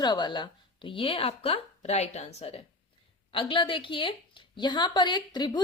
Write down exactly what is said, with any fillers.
वाला, तो ये आपका राइट आंसर है। अगला देखिए, यहां पर एक त्रिभुज